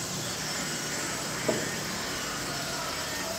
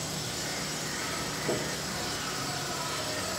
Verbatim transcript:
(no speech)